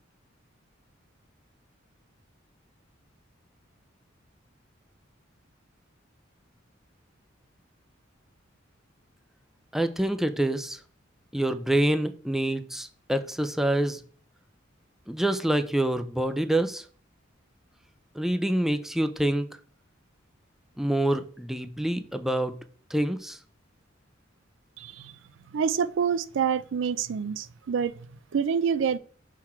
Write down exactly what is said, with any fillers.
I think it is. Your brain needs exercise just like your body does. Reading makes you think more deeply about things. I suppose that makes sense. But couldn't you get